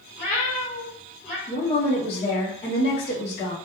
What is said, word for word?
One moment it was there, and the next it was gone.